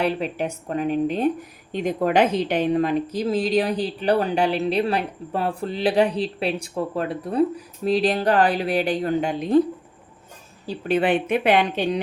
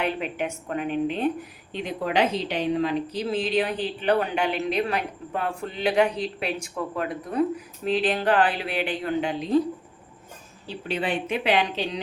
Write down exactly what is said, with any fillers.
Oil పెట్టేసుకున్నానండి. ఇది కూడా heat అయింది. మనకి మీడియం హీట్లో ఉండాలండి, ఫుల్గా హీట్ పెంచుకోకూడదు, మీడియంగా ఆయిల్ వేడై ఉండాలి. ఇప్పుడు ఇవైతే ప్యాన్కి ఎన్ని